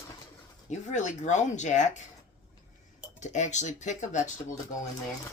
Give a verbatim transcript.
You've really grown, Jack, to actually pick a vegetable to go in there.